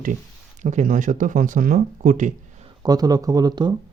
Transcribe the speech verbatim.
কোটি ওকে নয়শত পঞ্চান্ন কোটি কত লক্ষ বলো তো